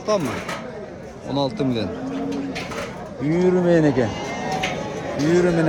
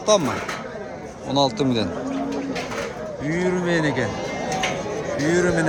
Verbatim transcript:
Tamam mı? on altı milyon. Yürümeyen eken. Yürümeyen.